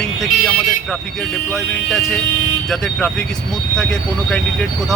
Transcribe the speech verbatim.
থেকেই আমাদের ট্রাফিকের ডিপ্লয়মেন্ট আছে, যাতে ট্রাফিক স্মুথ থাকে, কোনো ক্যান্ডিডেট কোথাও